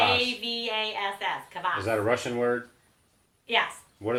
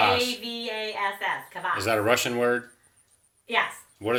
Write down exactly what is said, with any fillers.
A V A S S. Kvass. Is that a Russian word? Yes. What is